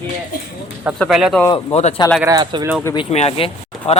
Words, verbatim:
सबसे पहले तो बहुत अच्छा लग रहा है आप सभी लोगों के बीच में आके, और